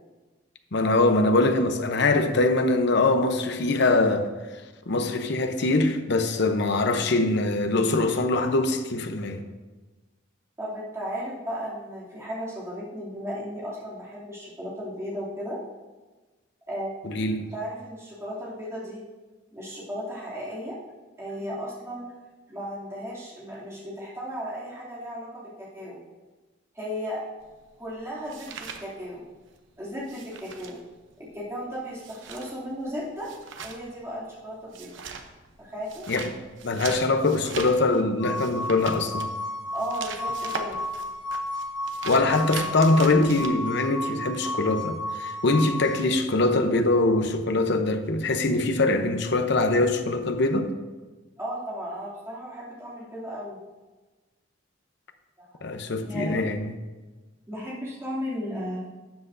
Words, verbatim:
ما انا اه ما انا بقول لك، انا انا عارف دايما ان اه مصر فيها مصر فيها كتير، بس ما اعرفش ان الاقصر واسوان لوحدهم ستين في المية. طب انت عارف بقى ان في حاجة صدمتني بما اني اصلا بحب الشوكولاتة البيضاء وكده. آه. انت قليل. عارف ان الشوكولاتة البيضاء دي مش شوكولاتة حقيقية. هي اصلا ما عندهاش م- مش بتحتوي على اي حاجة ليها علاقة بالكاكاو. هي كلها زبدة كاكاو. زبدة الكاكاو. الكاكاو ده بيستخلصوا منه زبدة. هي دي بقى الشوكولاتة البيضاء. تخيل. يعني ملهاش علاقة بالشوكولاتة اللي احنا بناكلها اصلا، اه بالظبط كده. ولا حتى في الطعم. طب انتي بما ان انتي بتحبي الشوكولاتة، وانتي بتاكلي الشوكولاتة البيضاء والشوكولاتة الدارك، بتحسي ان في فرق بين الشوكولاتة العادية والشوكولاتة البيضاء؟ اه طبعا انا بصراحة بحب طعم البيضة قوي. آه، شفتي يعني يعني. بحبش طعم